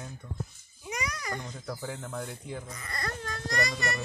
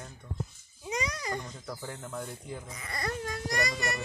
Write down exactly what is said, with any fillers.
Ponemos esta ofrenda, Madre Tierra, esperando que la